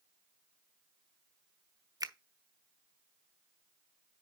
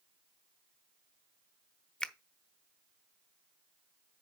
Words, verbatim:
(no speech)